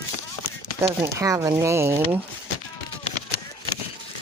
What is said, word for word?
Doesn't have a name.